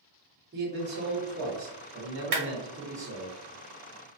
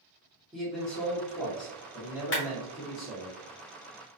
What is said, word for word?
He had been sold twice, but he never meant to be sold.